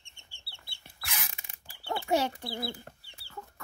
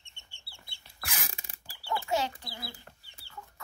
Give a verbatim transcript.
ここやってみる。